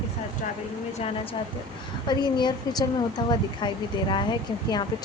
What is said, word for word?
के साथ ट्रैवलिंग में जाना चाहते हो। और ये नियर फ्यूचर में होता हुआ दिखाई भी दे रहा है, क्योंकि यहाँ पे